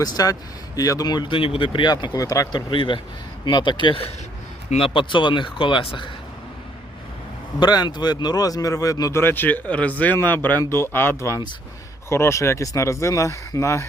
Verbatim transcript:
Блистять, і я думаю, людині буде приємно, коли трактор приїде на таких напацованих колесах. Бренд видно, розмір видно. До речі, резина бренду Advance. Хороша якісна резина на